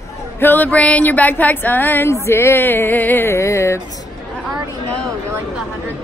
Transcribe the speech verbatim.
Hildebrand, your backpack's unzipped. I already know. You're like the hundredth